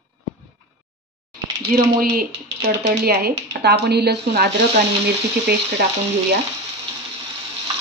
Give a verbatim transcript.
जिरं मोहरी तडतडली आहे. आता आपण ही लसूण, अद्रक आणि मिरचीची पेस्ट टाकून घेऊया.